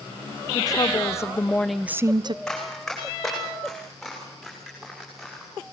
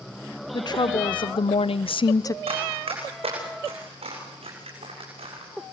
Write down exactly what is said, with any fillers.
The troubles of the morning seemed to